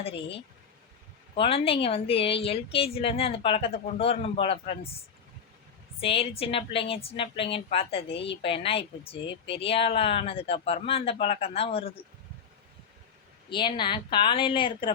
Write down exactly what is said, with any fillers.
மாதிரி குழந்தைங்க வந்து எல்கேஜிலேருந்து அந்த பழக்கத்தை கொண்டு வரணும் போல் ஃப்ரெண்ட்ஸ். சரி சின்ன பிள்ளைங்க சின்ன பிள்ளைங்கன்னு பார்த்தது இப்போ என்ன ஆகிப்போச்சு, பெரிய ஆளானதுக்கப்புறமா அந்த பழக்கம்தான் வருது. ஏன்னா காலையில் இருக்கிற